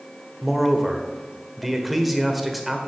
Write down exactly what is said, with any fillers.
Moreover, the ecclesiastics